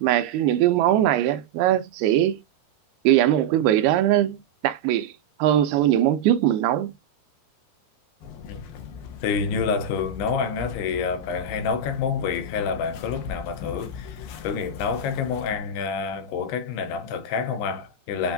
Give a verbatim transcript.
mà cái, những cái món này á, nó sẽ kiểu giảm một cái vị đó nó đặc biệt hơn so với những món trước mình nấu. Thì như là thường nấu ăn á, thì bạn hay nấu các món Việt hay là bạn có lúc nào mà thử thử nghiệm nấu các cái món ăn của các nền ẩm thực khác không anh? Như là